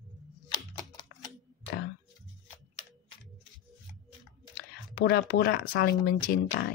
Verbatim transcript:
Pura-pura saling mencintai.